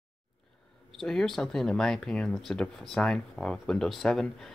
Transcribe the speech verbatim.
So here's something, in my opinion, that's a design flaw with Windows seven.